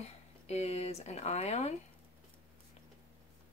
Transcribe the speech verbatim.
is an ion.